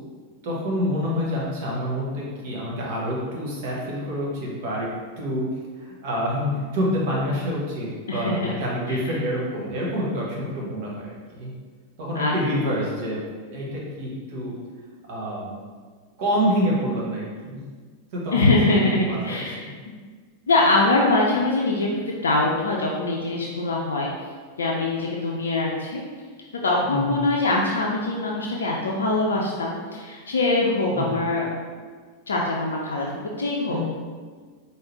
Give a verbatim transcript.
তখন মনে হয় যে আচ্ছা আমার মধ্যে কি আমাকে আরো একটু স্যাড ফিল করা উচিত বা আরেকটু আ চোখ দিয়ে পানি আসা উচিত বা হ্যাঁ। নাকি আমি ডিফারেন্ট এরকম, এরকম আরকি অনেক সময় একটু মনে হয় আরকি। তখন আরকি আচ্ছা। রিভার্স যে এইটা কি একটু আ কম ভেঙে পড়লাম নাকি? তো তখন এসব একটু মাথায় আসে। না, আমার মাঝে, মাঝে নিজের প্রতি ডাউট হয় যখন এই জিনিসগুলা হয় যে আমি নিজেকে দমিয়ে রাখছি। তো তখন হুম, হুম। মনে হয় যে আচ্ছা আমি যে মানুষটাকে এত ভালোবাসতাম, সে হোক হুম, হুম। আমার চাচা, মামা, খালা, ফুফু যেই হোক